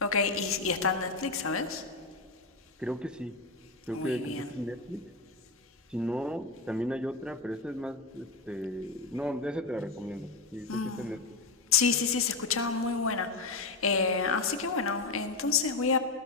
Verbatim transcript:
Ok, y, y está en Netflix, ¿sabes? Creo que sí. Creo Muy que, que sí está en bien. Netflix. Si no, también hay otra, pero esta es más, este... No, de esa te la recomiendo. Sí, creo que está en Netflix. Sí, sí, sí, se escuchaba muy buena. Eh, así que bueno, entonces voy a